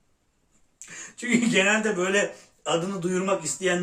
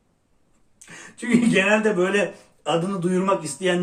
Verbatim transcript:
Çünkü genelde böyle adını duyurmak isteyen